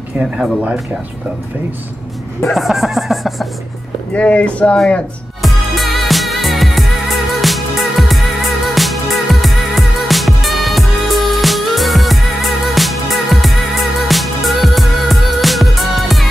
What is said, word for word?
Can't have a live cast without a face. Yay, science!